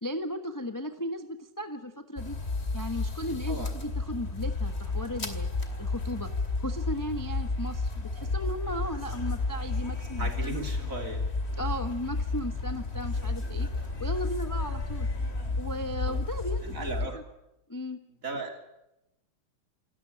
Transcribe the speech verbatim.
لإن برضه خلّي بالك في ناس بتستعجل في الفترة دي، يعني مش كل الناس طبعًا. بتيجي تاخد مهلتها في حوار ال الخطوبة، خصوصًا يعني يعني في مصر بتحسّهم إن هُم آه، لأ هُم بتاع ييجي maximum عاجلين شوية. آه maximum سَنة بتاع مش عارف إيه، ويالّا بينا بقى على طول، و وده بيدّي على فرصة عُرف إمم. ده